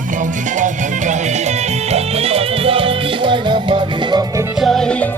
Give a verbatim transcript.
ความคิดความห่วงใยรักมันตลอดเวลาที่ว่ายน้ำมาด้วยความเป็นใจ